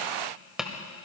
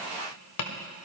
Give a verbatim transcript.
(no speech)